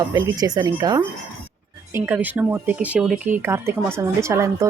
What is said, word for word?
వెలిగించేసాను. ఇంకా ఇంకా విష్ణుమూర్తికి, శివుడికి కార్తీక మాసం నుండి చాలా ఎంతో